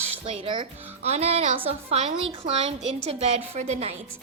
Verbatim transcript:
Later, Anna and Elsa finally climbed into bed for the night.